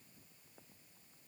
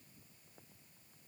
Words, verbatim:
(no speech)